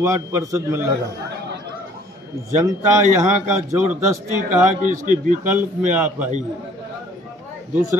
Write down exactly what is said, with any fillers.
Ward पार्षद में लड़ा, जनता यहाँ का जबरदस्ती कहा कि इसके विकल्प में आप आइए। दूसरा